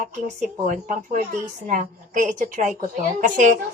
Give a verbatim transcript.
aking sipon, pang four days na. Kaya ito try ko to. Kasi